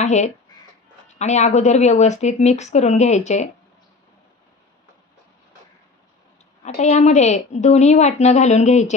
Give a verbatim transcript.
आहेत आणि अगोदर व्यवस्थित मिक्स करून घ्यायचे। आता यामध्ये दोन्ही वाटणं घालून घ्यायचे